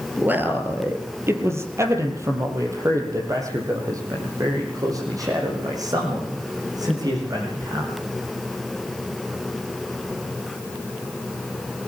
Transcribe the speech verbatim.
Well, it was evident from what we've heard that Baskerville has been very closely shadowed by someone since he has been in town.